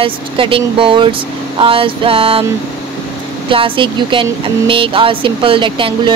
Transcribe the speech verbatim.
cutting boards, uh, um, classic you can make a simple rectangular